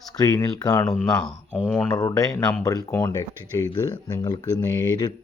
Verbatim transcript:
സ്ക്രീനിൽ കാണുന്ന ഓണറുടെ നമ്പറിൽ കോൺടാക്റ്റ് ചെയ്ത് നിങ്ങൾക്ക് നേരിട്ട്